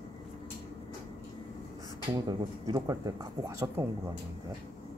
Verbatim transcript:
그거보다 이거 유럽 갈 때 갖고 가셨던 거라는데.